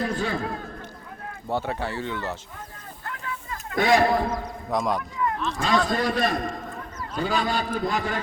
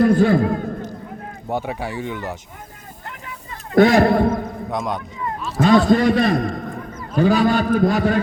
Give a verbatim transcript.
Batrakan Yuriy Yo'ldoshev. Rahmat. Hurmatli Batrakan